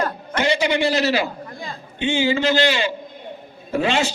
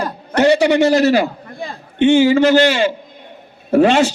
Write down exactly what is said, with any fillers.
ಕರೆ ತಮ್ಮ ಮೇಲೆ ನೀನು ಈ ಹೆಣ್ಮಗು ರಾಷ್ಟ್ರ